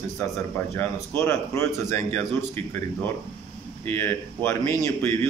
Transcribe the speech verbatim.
с Азербайджаном. Скоро откроется Зангиазурский коридор. И у Армении появился